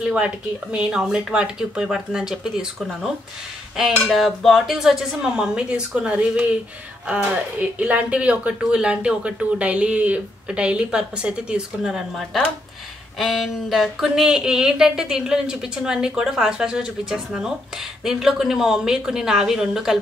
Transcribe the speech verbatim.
వాటికి main omelette వాటికి ఉపయోగపడుతుందని చెప్పి తీసుకున్నాను. అండ్ బాటిల్స్ వచ్చేసి మా మమ్మీ తీసుకున్నారు. ఇవి ఇలాంటివి ఒక టూ ఇలాంటివి ఒక టూ డైలీ డైలీ పర్పస్ అయితే తీసుకున్నారనమాట. అండ్ కొన్ని ఏంటంటే దీంట్లో నేను చూపించినవన్నీ కూడా ఫాస్ట్ ఫాస్ట్గా చూపించేస్తున్నాను. దీంట్లో కొన్ని మా మమ్మీ కొన్ని నావి రెండు కలిపి